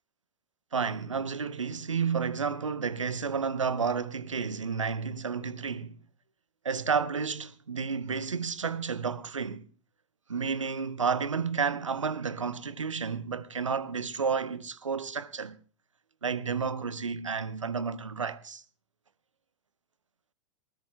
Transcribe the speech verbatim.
Fine, absolutely. See, for example, the Kesavananda Bharati case in nineteen seventy-three established the basic structure doctrine, meaning Parliament can amend the constitution but cannot destroy its core structure, like democracy and fundamental rights.